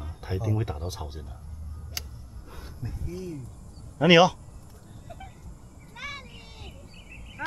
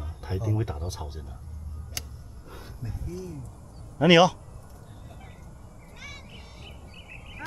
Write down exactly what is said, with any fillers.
他一定会打到草真的。没，哪里哦？